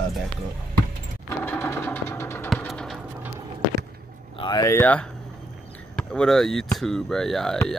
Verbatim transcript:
Back up. Alright, yeah. What up, YouTube, bro? Yeah, yeah.